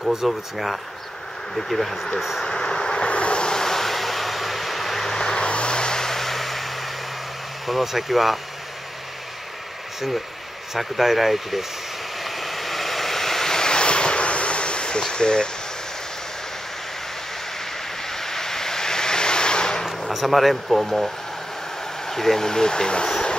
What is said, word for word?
構造物ができるはずです。この先はすぐ佐久平駅です。そして浅間連峰もきれいに見えています。